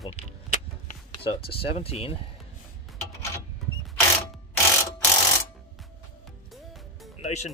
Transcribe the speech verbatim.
one. So it's a seventeen. Nice and